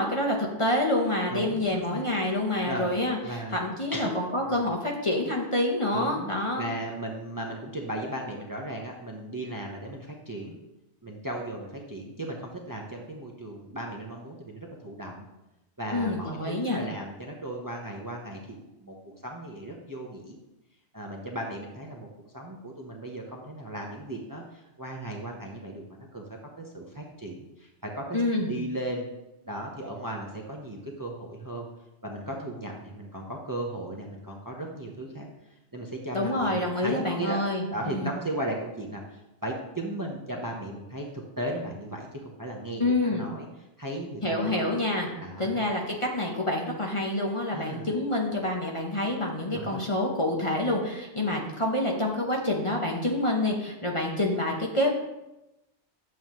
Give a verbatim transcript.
Cái đó là thực tế luôn mà, đem Ừm. về mỗi ngày luôn mà, Ờ, rồi á mà thậm chí là còn có cơ hội phát triển thăng tiến nữa, Đúng, đó. mà mình mà mình cũng trình bày với ba mẹ mình rõ ràng á, mình đi làm là để mình phát triển, mình trau dồi mình phát triển, chứ mình không thích làm trong cái môi trường ba mẹ mình mong muốn, tại vì nó rất là thụ động. Và Ừm, mọi đồng ý thứ phải nha. làm cho nó trôi qua ngày qua ngày thì một cuộc sống như vậy rất vô nghĩa. À, mình cho ba mẹ mình thấy là một cuộc sống của tụi mình bây giờ không thể nào làm những việc nó qua ngày, qua ngày như vậy được, mà nó cần phải có cái sự phát triển, phải có cái sự Ừm. đi lên. Đó, thì ở ngoài mình sẽ có nhiều cái cơ hội hơn và mình có thu nhập nè, mình còn có cơ hội nè, mình còn có rất nhiều thứ khác, nên mình sẽ cho ba Đúng mẹ rồi, mình đồng ý á thấy. Có bạn nghĩa là ơi, đó, thì nó ừm. cũng sẽ quay lại câu chuyện là phải chứng minh cho ba mẹ mình thấy thực tế nó là như vậy, chứ không phải là nghe người ta Ừm. nói, thấy người ta Hiểu, hiểu nói. nha. Đó. Tính ra là cái cách này của bạn rất là hay luôn á, là bạn chứng minh cho ba mẹ bạn thấy bằng những cái con số cụ thể luôn. Nhưng mà không biết là trong cái quá trình đó bạn chứng minh đi, rồi bạn trình bày cái kế